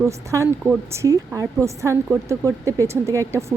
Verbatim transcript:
প্রস্থান করছি। আর প্রস্থান করতে করতে পেছন থেকে একটা